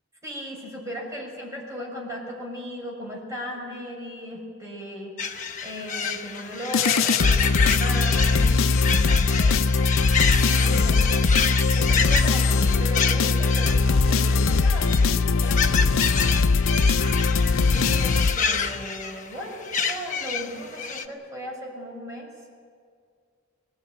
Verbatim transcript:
Sí, si supieras que él siempre estuvo en contacto conmigo, ¿cómo estás, Mary? Este, eh, tengo dolores, me duele la espalda, este, eh, él siempre como, él, él siempre como que, ¿sabes? Tranquilo. Y este, bueno, ya lo último que supe fue hace como un mes